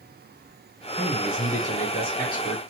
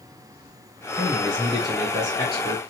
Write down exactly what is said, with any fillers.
Anyways, he needs to make us expert.